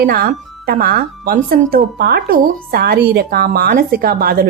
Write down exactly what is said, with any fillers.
తమ వంశంతో పాటు శారీరక మానసిక బాధలు